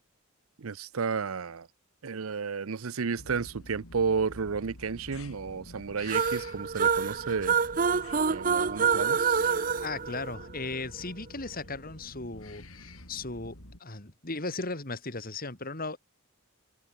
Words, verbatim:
Esta, el, no sé si viste en su tiempo Rurouni Kenshin o Samurai X, como se le conoce en algunos lados. Ah, claro. Eh, sí vi que le sacaron su, su, ah, iba a decir remasterización, pero no,